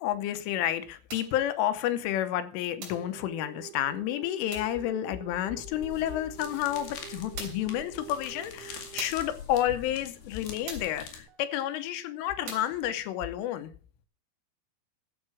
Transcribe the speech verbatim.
Obviously, right. People often fear what they don't fully understand. Maybe A I will advance to new levels somehow, but okay, human supervision should always remain there. Technology should not run the show alone.